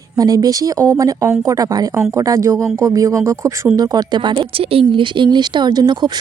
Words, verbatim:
মানে বেশি ও মানে অঙ্কটা পারে, অঙ্কটা যোগ অঙ্ক বিয়োগ অঙ্ক খুব সুন্দর করতে পারে। হচ্ছে ইংলিশ, ইংলিশটা ওর জন্য খুব